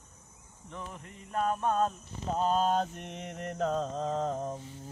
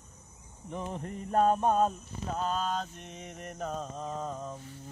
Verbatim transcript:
লহিলা মাল লাজের নাম।